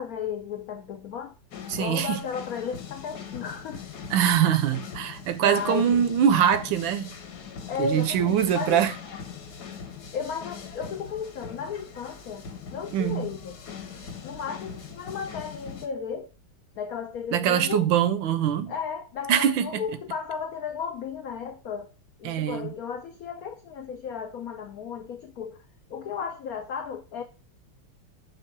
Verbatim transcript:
Sim. É quase como um, um hack, né? Que a gente usa pra... Eu, mas eu fico pensando, na minha infância, não tinha hum. isso. No máximo, tinha uma matéria de T V, daquelas T V... Daquelas tubão, aham. Uhum. É, daquelas tubão que passava T V Globinho na época. E, é. Tipo, eu assistia quietinho, assistia a Turma da Mônica, tipo... O que eu acho engraçado é